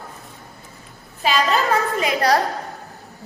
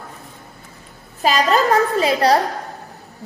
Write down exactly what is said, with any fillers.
Several months later,